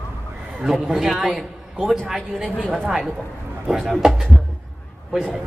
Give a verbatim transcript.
ลุงผู้ชายกูผู้ชายยืนให้พี่เขาถ่ายรูปถ่ายแล้วผู้ชาย